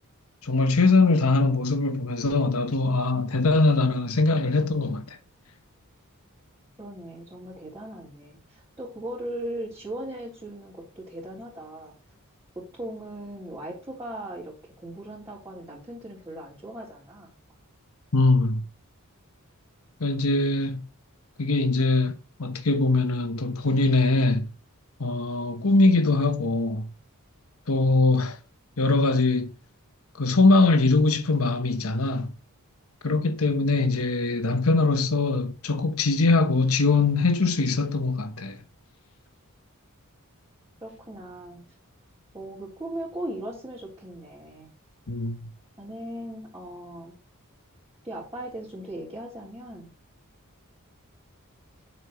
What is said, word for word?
정말 최선을 다하는 모습을 보면서 나도 아, 대단하다는 생각을 했던 것 같아. 그러네. 정말 대단하네. 또 그거를 지원해 주는 것도 대단하다. 보통은 와이프가 이렇게 공부를 한다고 하면 남편들은 별로 안 좋아하잖아. 음. 그러니까 이제 그게 이제 어떻게 보면은 또 본인의 어, 꿈이기도 하고 또 여러 가지 그 소망을 이루고 싶은 마음이 있잖아. 그렇기 때문에 이제 남편으로서 적극 지지하고 지원해 줄 수 있었던 것 같아. 그렇구나. 어, 그 꿈을 꼭 이뤘으면 좋겠네. 음, 나는, 어, 우리 아빠에 대해서 좀 더 얘기하자면,